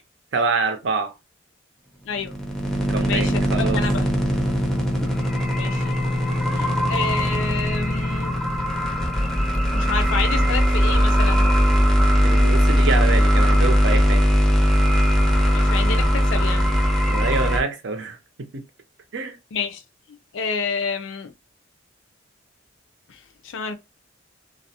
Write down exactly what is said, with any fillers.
سبعة أربعة. ايوه ماشي هختار انا بقى. ماشي. أم... مش عارفه عايز اسالك في ايه مثلا. بص تيجي على بالي كمان جاوب في اي حاجه. مش عايزين انك تكسب يعني. ايوه انا هكسب. ماشي. أم... مش عارف.